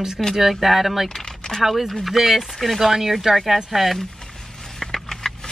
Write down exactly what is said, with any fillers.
I'm just gonna do it like that. I'm like, how is this gonna go on your dark ass head?